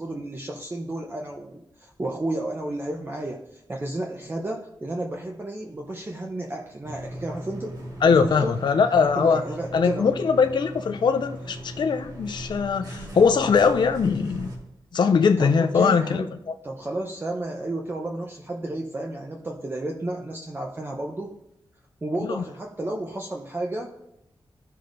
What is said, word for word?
دول الشخصين دول انا واخويا وانا واللي هيروح معايا، يعني كذا الغدا اللي انا بحب انا ايه بشيل هم اكل انا كده، عارف انت. ايوه فاهمك. لا هو انا ممكن نبقى نكلمه في الحوار ده، مش مشكله يعني، مش هو صاحبي قوي يعني، صاحبي جدا يعني، فهو هنتكلم. طب خلاص يا عم، ايوه كده والله، ما نروحش لحد غريب فاهم، يعني نفضل في دايرتنا الناس احنا عارفينها برضه، وبرضه عشان حتى لو حصل حاجه